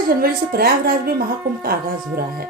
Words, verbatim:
जनवरी से प्रयागराज में महाकुंभ का आगाज हो रहा है।